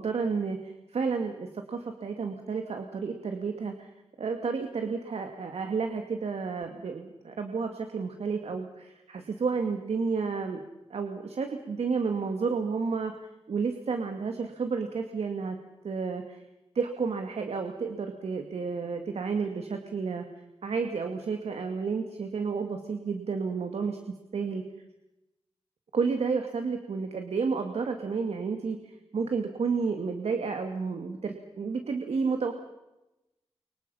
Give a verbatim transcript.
مقدّرة إن فعلًا الثقافة بتاعتها مختلفة أو طريقة تربيتها آآ طريقة تربيتها أ أهلها كده ب ربّوها بشكل مختلف أو حسّسوها إن الدنيا أو شافت الدنيا من منظورهم هم ولسه ما عندهاش الخبرة الكافية إنها ت تحكُم على حاجة أو تقدر ت ت تتعامل بشكل عادي أو شايفة أو اللي أنتِ شايفاه إن هو بسيط جدًا والموضوع مش مستاهل. كل ده يُحسب لِك وإنِّك قد إيه مقدّرة كمان، يعني أنتِ ممكن تكوني متضايقة أو بتر بتبقي متو